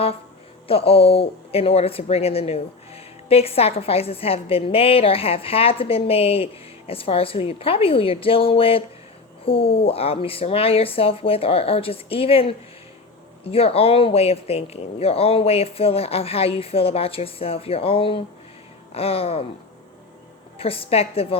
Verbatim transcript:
off the old in order to bring in the new. Big sacrifices have been made or have had to be made as far as who you, probably who you're dealing with, who um, you surround yourself with, or, or just even your own way of thinking, your own way of feeling of how you feel about yourself, your own um, perspective on